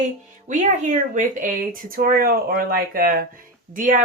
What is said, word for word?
We are here with a tutorial or like a D I